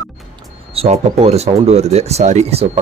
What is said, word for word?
So அப்பப்போ ஒரு sound வருது, சாரி. ஸோ